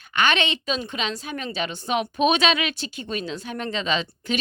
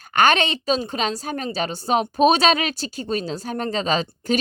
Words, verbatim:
아래에 있던 그러한 사명자로서 보좌를 지키고 있는 사명자들이